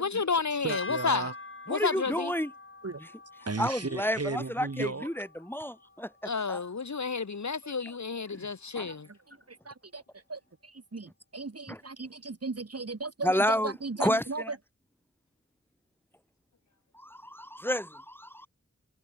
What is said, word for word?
What you doing in here? What's up? What's what are up, you doing? I was laughing. I said, I can't do that to mom. Oh, what you in here to be messy or you in here to just chill? Hello? Question? Drizzy.